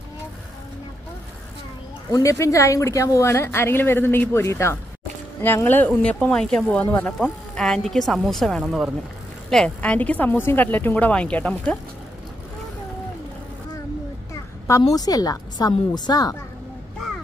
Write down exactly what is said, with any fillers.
ഉണ്ണിയപ്പം ചായയും കുടിക്കാൻ പോവാണ്. ആരെങ്കിലും വരുന്നുണ്ടെങ്കിൽ പോരിട്ടാ. ഞങ്ങള് ഉണ്ണിയപ്പം വാങ്ങിക്കാൻ പോവാന്ന് പറഞ്ഞപ്പം ആന്റിക്ക് സമൂസ വേണമെന്ന് പറഞ്ഞു അല്ലേ? ആന്റിക്ക് സമൂസയും കട്ട്ലറ്റും കൂടെ വാങ്ങിക്കാട്ടോ നമുക്ക്. പമ്മൂസയല്ല, സമൂസ.